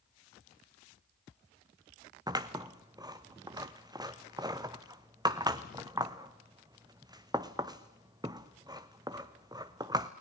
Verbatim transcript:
(no speech)